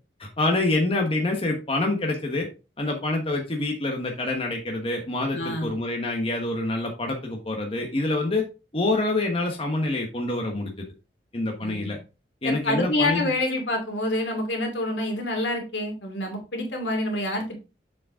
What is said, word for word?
ஆனா என்ன அப்டின்னா, சரி பணம் கிடைச்சது. அந்த பணத்த வச்சு வீட்ல இருந்த கடன் அடைக்கிறது, ஆ. மாதத்திற்கு ஒரு முறை நான் எங்கேயாவது ஒரு நல்ல படத்துக்கு போறது. இதுல வந்து ஓரளவு என்னால சமநிலைய கொண்டு வர முடிஞ்சது, இந்த ம். பணியில. இந்த எனக்கு என்ன கடுமையான பணி வேலைகள் பார்க்கும்போது, நமக்கு என்ன தோணும்னா, "இது நல்லா இருக்கே!" அப்டின்னு நமக்கு பிடித்த மாரி நம்மள யார் திட்